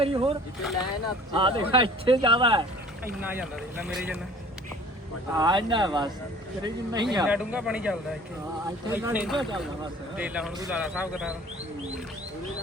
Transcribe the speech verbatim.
ਤੇਰੀ ਹੋਰ ਜਿੱਤੇ ਲੈ ਨਾ ਆ ਦੇਖ ਇੱਥੇ ਜ਼ਿਆਦਾ ਹੈ ਇੰਨਾ ਜਾਂਦਾ ਦੇਖ ਲੈ ਮੇਰੇ ਜਿੰਨਾ ਆ ਇੰਨਾ ਬਸ ਤੇਰੇ ਜਿੰਨਾ ਹੀ ਆ ਡੂੰਗਾ ਪਾਣੀ ਚੱਲਦਾ ਇੱਥੇ ਹਾਂ ਇੱਥੇ ਇੰਨਾ ਚੱਲਦਾ ਬਸ ਤੇ ਲੈ ਹੁਣ ਤੂੰ ਲਾ ਲਾ ਹਿਸਾਬ ਕਿਤਾਬ